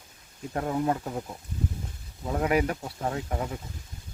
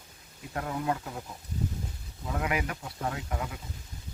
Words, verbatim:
ಈ ಥರ ರೌಂಡ್ ಮಾಡ್ಕೋಬೇಕು. ಒಳಗಡೆಯಿಂದ ಫಸ್ಟ್ ಆರೋಗಿ ತಗೋಬೇಕು.